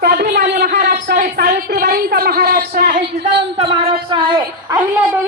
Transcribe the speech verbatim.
स्वाभिमानी महाराष्ट्र आहे, सावित्रीबाईंचा महाराष्ट्र आहे, जिजाऊंचा महाराष्ट्र आहे, अहिल्यादेवी